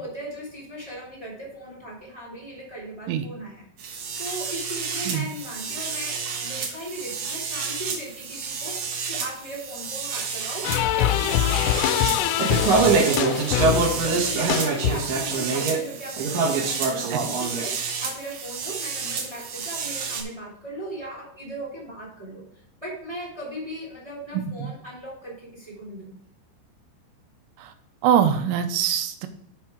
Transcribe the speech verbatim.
होते हैं जो इस चीज़ में शर्म नहीं करते फ़ोन उठा के, हाँ भई ये ले कर ले बात, जी। फ़ोन आया है। तो इस चीज़ में मैं नहीं मानती और मैं मौका ही नहीं देती, मैं चांस ही नहीं देती किसी को कि आप मेरे फ़ोन को हाथ लगाओ। I could probably make a voltage double for this, but I haven't had a chance to actually make it. I could probably get sparks a lot longer. आप मेरा फ़ोन दो, मैं नंबर पैक करके आप मेरे सामने बात कर लो या आप इधर होके बात कर लो। बट मैं कभी भी मतलब अपना फ़ोन अनलॉक करके किसी को नहीं दूँगी। Oh, that's